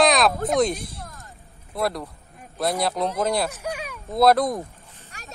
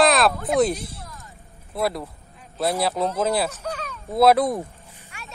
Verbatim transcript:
Wih, waduh, banyak lumpurnya. Waduh.